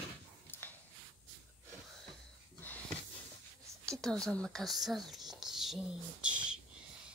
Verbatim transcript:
Que tá usando uma calça leak, gente.